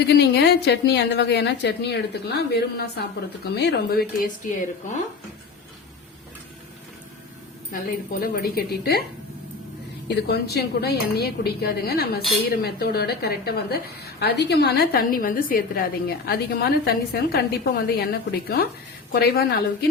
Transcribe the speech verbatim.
இதுக்கு நீங்க சட்னி அந்த வகையான சட்னி எடுத்துக்கலாம். வெறும்னா சாப்பிடறதுக்குமே ரொம்பவே டேஸ்டியா இருக்கும். நல்லா இது போல வடிகட்டிட்டு, இது கொஞ்சம் கூட எண்ணெயே குடிக்காதுங்க. நம்ம செய்யற மெத்தோட கரெக்டா வந்து அதிகமான தண்ணி வந்து சேர்த்துறாதீங்க. அதிகமான தண்ணி சேர்ந்து கண்டிப்பா வந்து எண்ணெய் குடிக்கும். குறைவான அளவுக்கு